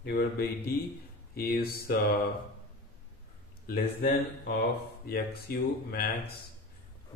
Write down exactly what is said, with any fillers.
divided by t is uh, less than of xu max